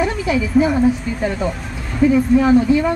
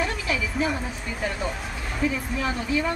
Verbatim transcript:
みたいですね、お話聞いてると。でですね、あの ディーワン